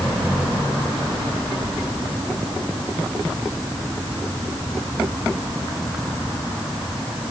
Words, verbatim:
(no speech)